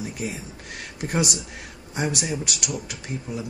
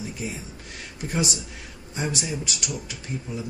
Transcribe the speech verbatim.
and again, because I was able to talk to people